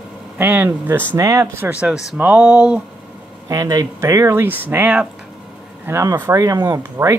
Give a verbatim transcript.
And the snaps are so small, and they barely snap, and I'm afraid I'm going to break